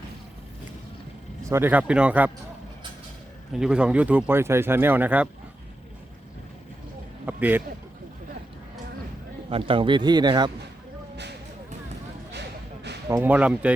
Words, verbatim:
สวัสดีครับพี่น้องครับอยู่กับช่อง ยูทูบ พลอยชัย ชาแนลนะครับอัปเดตการตั้งเวทีนะครับของหมอลำใจ